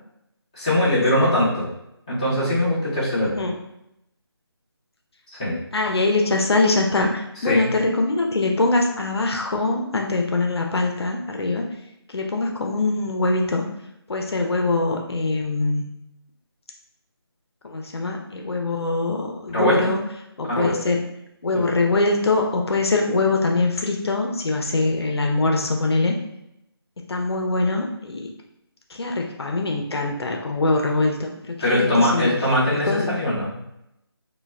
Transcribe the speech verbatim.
Se muele, pero no tanto. Entonces sí me gusta echárselo. Mm. Sí, Ah, y ahí le echas sal y ya está. Bueno, te sí. recomiendo que le pongas abajo, antes de poner la palta arriba, que le pongas como un huevito. Puede ser huevo, em, ¿cómo se llama? Eh, huevo ¿Revuelto? duro, o Ah, puede revuelto. ser huevo Ok. revuelto, o puede ser huevo también frito, si va a ser el almuerzo, ponele. Está muy bueno y queda rico. A mí me encanta con huevo revuelto, pero ¿Pero queda el toma, riquísimo. el tomate es Y con necesario o no?